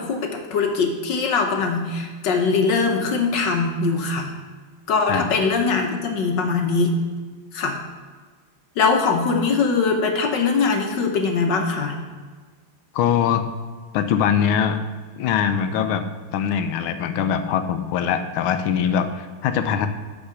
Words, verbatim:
คู่ไปกับธุรกิจที่เรากำลังจะริเริ่มขึ้นทำอยู่ค่ะก็ถ้าเป็นเรื่องงานก็จะมีประมาณนี้ค่ะแล้วของคุณนี่คือถ้าเป็นเรื่องงานนี่คือเป็นยังไงบ้างคะก็ปัจจุบันเนี้ยงานมันก็แบบตำแหน่งอะไรมันก็แบบพอสมควรแล้วแต่ว่าทีนี้แบบถ้าจะพัฒ